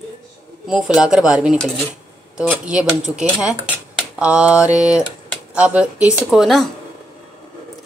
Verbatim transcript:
मुंह फुलाकर बाहर भी निकल गई। तो ये बन चुके हैं और अब इसको ना